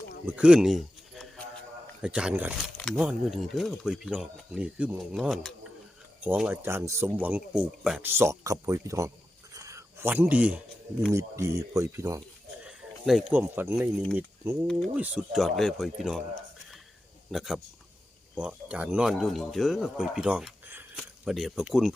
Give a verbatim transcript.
เมื่อคืนนี้อาจารย์กันนอนอยู่นี่เด้อพ่อพี่น้องนี่คือหมองนอนของอาจารย์สมหวังปู่แปดศอกครับพ่อพี่น้องฝันดีนิมิตดีพ่อพี่น้องในความฝันในนิมิตโอ้ยสุดยอดเลยพ่อพี่น้องนะครับเพราะอาจารย์นอนอยู่นี่เด้อพ่อพี่น้องพระเดชพระคุณ